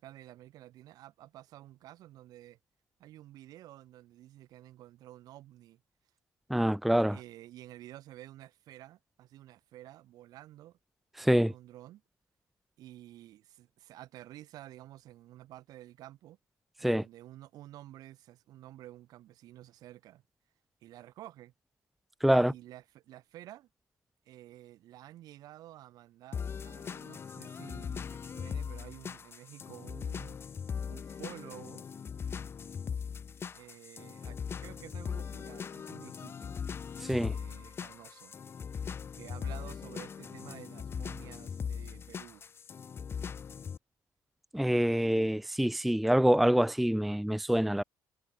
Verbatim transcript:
claro, y de América Latina ha, ha pasado un caso en donde hay un video en donde dice que han encontrado un ovni. Ah, claro. Eh, y en el video se ve una esfera, así una esfera volando, sí. un dron, y se, se aterriza, digamos, en una parte del campo, sí. donde un, un hombre, un hombre, un campesino se acerca y la recoge. Claro. Y la, la esfera eh, la han llegado a mandar, no sé si viene, pero hay un, en México un polo, eh, creo que es algo sí. famoso, que ha hablado sobre este tema de las momias de Perú. Eh, sí, sí, algo, algo así me, me suena la